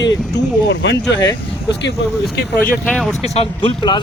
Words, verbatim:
to और one जो है उसके उसके प्रोजेक्ट हैं और उसके साथ धुल प्लाजा